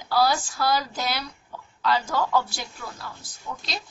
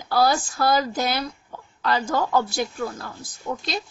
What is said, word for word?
us, her, them are the object pronouns. Okay.